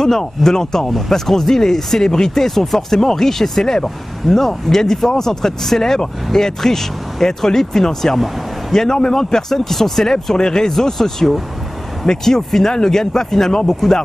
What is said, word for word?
étonnant de l'entendre, parce qu'on se dit les célébrités sont forcément riches et célèbres. Non, il y a une différence entre être célèbre et être riche, et être libre financièrement. Il y a énormément de personnes qui sont célèbres sur les réseaux sociaux, mais qui au final ne gagnent pas finalement beaucoup d'argent.